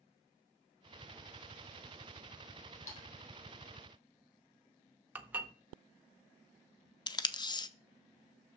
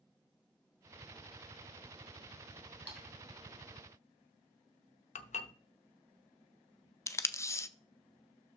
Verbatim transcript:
(no speech)